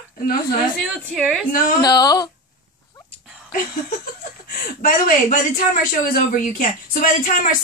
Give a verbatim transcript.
No, it's not. You see the tears? No. No. By the way, by the time our show is over, you can't. So by the time our